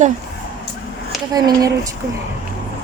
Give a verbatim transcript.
Давай мені ручку.